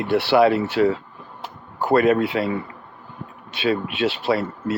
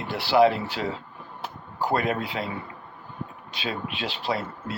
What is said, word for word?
deciding to quit everything to just play music.